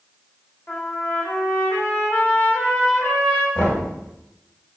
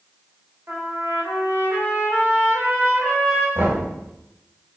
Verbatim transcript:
(no speech)